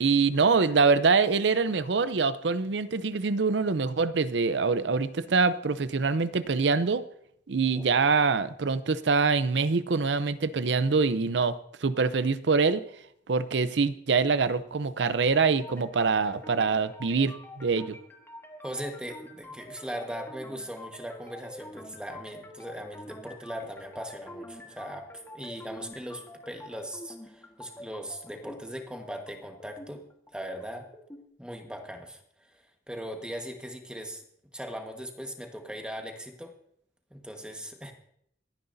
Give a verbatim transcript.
Y no, la verdad él era el mejor y actualmente sigue siendo uno de los mejores. De, ahor- ahorita está profesionalmente peleando y ya pronto está en México nuevamente peleando y, no, súper feliz por él porque sí, ya él agarró como carrera y como para, para vivir de ello. José, te- te- que, pues, la verdad me gustó mucho la conversación, pues la, a mí, tú sabes, a mí el deporte la verdad me apasiona mucho, o sea, y digamos que los, pe- los, los, los deportes de combate, de contacto, la verdad, muy bacanos. Pero te iba a decir que si quieres charlamos después, me toca ir al Éxito, entonces